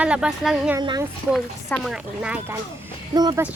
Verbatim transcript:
Labas lang niya ng school sa mga inay kan. Lumabas